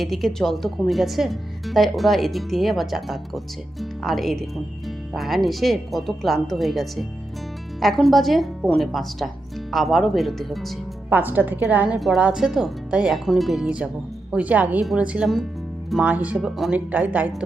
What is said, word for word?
এদিকে জল তো কমে গেছে, তাই ওরা এদিক দিয়ে আবার যাতায়াত করছে। আর এই দেখুন রায়ান এসে কত ক্লান্ত হয়ে গেছে। এখন বাজে পৌনে পাঁচটা, আবারও বেরোতে হচ্ছে। পাঁচটা থেকে রায়ানের পড়া আছে তো, তাই এখনই বেরিয়ে যাব। ওই যে আগেই বলেছিলাম মা হিসেবে অনেকটাই দায়িত্ব